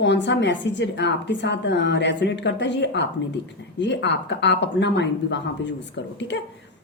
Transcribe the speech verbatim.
कौन सा मैसेज आपके साथ रेजोनेट करता है ये आपने देखना है, ये आपका, आप अपना माइंड भी वहां पे यूज करो, ठीक है।